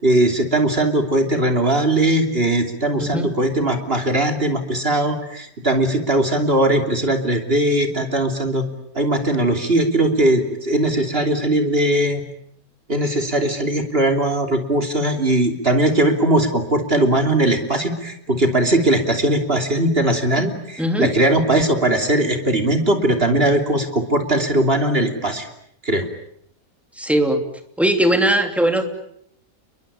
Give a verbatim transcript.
eh, se están usando cohetes renovables, eh, se están usando Ujú. cohetes más, más grandes, más pesados, y también se está usando ahora impresora tres D, está, están usando, hay más tecnología. Creo que es necesario salir de, es necesario salir a explorar nuevos recursos, y también hay que ver cómo se comporta el humano en el espacio, porque parece que la Estación Espacial Internacional la Ujú. crearon para eso, para hacer experimentos, pero también a ver cómo se comporta el ser humano en el espacio, creo. Sí, bo. Oye, qué buena, qué bueno